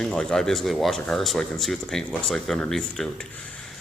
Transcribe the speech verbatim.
Like I basically wash a car so I can see what the paint looks like underneath the dirt.